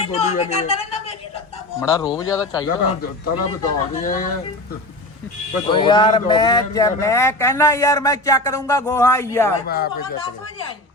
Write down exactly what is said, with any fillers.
ਮੜਾ ਰੋਬ ਜਿਆਦਾ ਚਾਹੀਦਾ ਤਾਰਾ ਬਤਾ ਦਿਆ ਓ ਯਾਰ ਮੈਂ ਮੈਂ ਕਹਿਣਾ ਯਾਰ ਮੈਂ ਚੱਕ ਦੂੰਗਾ ਗੋਹਾ ਯਾਰ ਮੈਂ ਆਪੇ ਚੱਕ